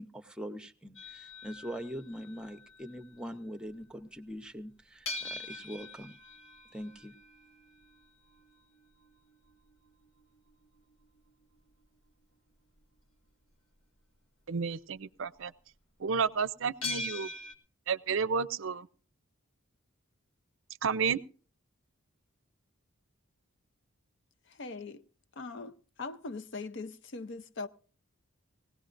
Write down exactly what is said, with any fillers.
or flourish in. And so I yield my mic. Anyone with any contribution uh, is welcome. Thank you. Amen. Thank you, Prophet. Woman of God, Stephanie, you available to come in? Hey, um, I want to say this to this fellow.